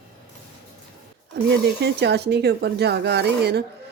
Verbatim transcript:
अब ये देखें चाशनी के ऊपर झाग आ रही है ना,